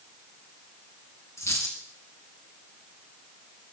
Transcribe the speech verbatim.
(no speech)